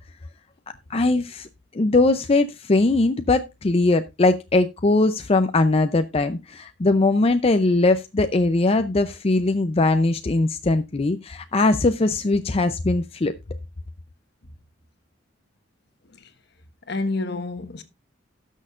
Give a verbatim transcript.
I f- those were faint but clear, like echoes from another time. The moment I left the area, the feeling vanished instantly, as if a switch has been flipped. And you know,